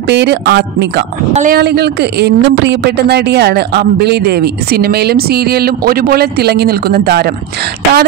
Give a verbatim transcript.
പേര് ആത്മിക. മലയാളികൾക്ക് എന്നും പ്രിയപ്പെട്ട നടിയാണ് അമ്പിളി ദേവി. സിനിമയിലും സീരിയലിലും ഒരുപോലെ തിളങ്ങി നിൽക്കുന്ന താരം. താര